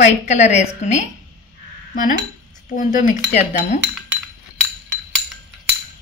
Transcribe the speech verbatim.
White colour వేసుకుని మనం స్పూన్తో మిక్స్ చేద్దాము.